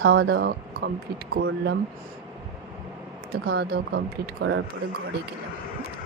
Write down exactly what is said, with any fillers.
খাওয়া দাওয়া কমপ্লিট করলাম। তো খাওয়া দাওয়া কমপ্লিট করার পরে ঘরে গেলাম।